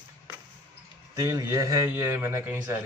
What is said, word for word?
तेल ये है, ये मैंने कहीं से